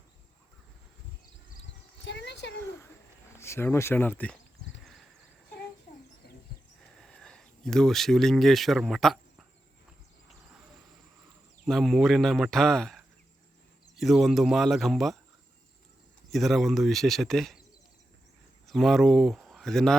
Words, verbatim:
ಶರಣು ಶರಣಾರ್ಥಿ. ಇದು ಶಿವಲಿಂಗೇಶ್ವರ ಮಠ, ನಮ್ಮೂರಿನ ಮಠ. ಇದು ಒಂದು ಮಾಲಗಂಬ. ಇದರ ಒಂದು ವಿಶೇಷತೆ, ಸುಮಾರು ಹದಿನಾರು